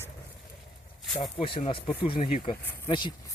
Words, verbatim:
Так, ось у нас потужна гілка. Значить,